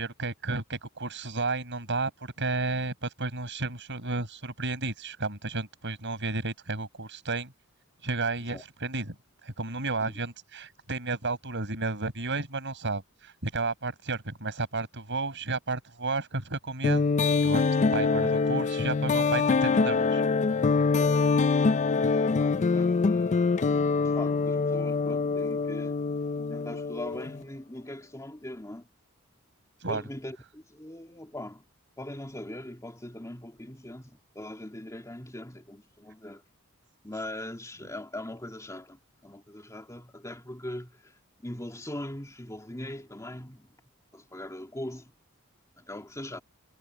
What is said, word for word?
ver o que é que, o que é que o curso dá e não dá, porque é para depois não sermos surpreendidos. Há muita gente depois não vê direito o que é que o curso tem, chega aí e é surpreendido. É como no meu, há gente que tem medo de alturas e medo de aviões, mas não sabe. E acaba a parte teórica, começa a parte do voo, chega a parte de voar, fica, fica com medo, pronto, vai embora do curso e já pagou mais de oitenta euros. Estão a meter, não é? Claro. Muitas vezes, opa, podem não saber e pode ser também um pouco de inocência. Toda a gente tem direito à inocência, como se costuma dizer. Mas é, é uma coisa chata. É uma coisa chata, até porque envolve sonhos, envolve dinheiro também. Para se pagar o curso, acaba por ser chato.